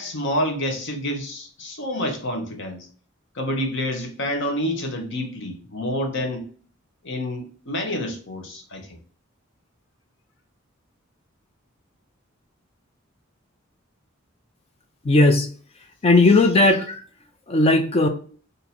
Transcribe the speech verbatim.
small gesture gives so much confidence. Kabaddi players depend on each other deeply, more than in many other sports, I think. Yes, and you know that, like. Uh,